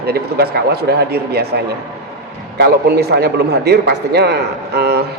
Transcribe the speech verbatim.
Jadi petugas kawal sudah hadir biasanya. Kalaupun misalnya belum hadir, pastinya uh,